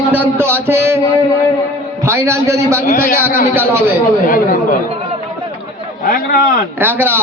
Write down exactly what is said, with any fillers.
সিদ্ধান্ত আছে, ফাইনাল যদি বাকি থাকে আগামীকাল হবে। এক রান